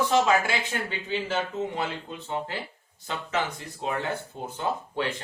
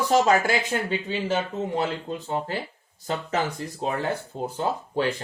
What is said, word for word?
of attraction between the two molecules of a substance is called as force of cohesion.